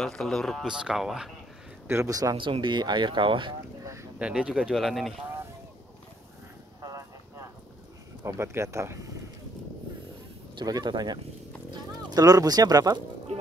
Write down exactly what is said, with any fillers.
telur rebus kawah, direbus langsung di air kawah. Dan dia juga jualan ini, obat gatal. Coba kita tanya. Telur rebusnya berapa?